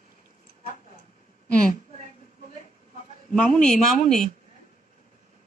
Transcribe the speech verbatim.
হুম মামুনি মামুনি